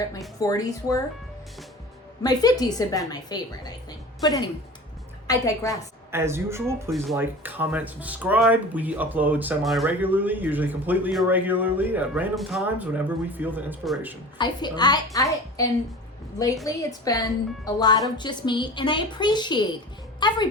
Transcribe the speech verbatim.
my forties were. My fifties have been my favorite, I think. But anyway, I digress. As usual, please like, comment, subscribe. We upload semi-regularly, usually completely irregularly, at random times, whenever we feel the inspiration. I feel, um, I, I, and lately it's been a lot of just me, and I appreciate every